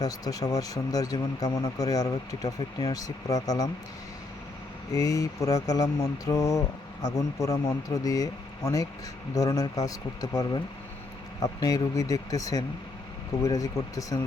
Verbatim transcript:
স্বাস্থ্য সবার সুন্দর জীবন কামনা করে আরও একটি টপিক নিয়ে আসছি পোড়া কালাম। এই পোড়া কালাম মন্ত্র আগুন পোড়া মন্ত্র দিয়ে অনেক ধরনের কাজ করতে পারবেন। আপনি এই রোগী দেখতেছেন, কবিরাজি করতেছেন,